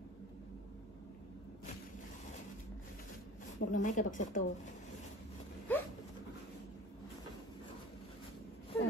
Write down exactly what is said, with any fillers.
một nồi máy cờ bạc sụp tù